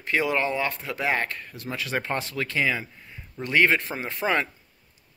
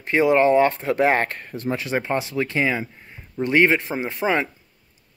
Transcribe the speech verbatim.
Peel it all off the back as much as I possibly can. Relieve it from the front